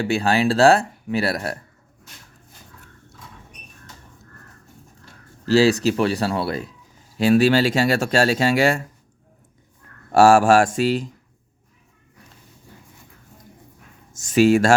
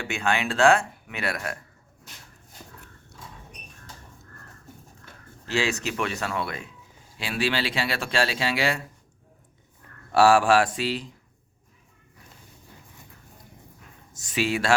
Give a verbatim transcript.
Behind the mirror है। ये इसकी पोजीशन हो गई। हिंदी में लिखेंगे तो क्या लिखेंगे? आभासी, सीधा